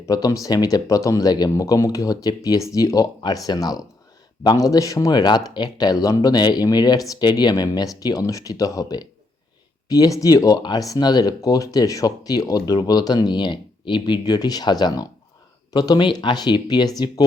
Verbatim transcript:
প্রথম সেমিতে প্রথম লেগে মুখোমুখি হচ্ছে পিএসজি ও আর্সেনাল। বাংলাদেশ সময় রাত একটায় লন্ডনের এমিরেটস স্টেডিয়ামে ম্যাচটি অনুষ্ঠিত হবে। পিএসজি ও আর্সেনালের কোচদের শক্তি ও দুর্বলতা নিয়ে এই ভিডিওটি সাজানো। প্রথমেই আসি পিএসজি